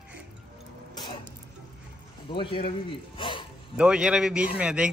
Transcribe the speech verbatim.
दो शेर अभी भी दो शेर अभी बीच में देख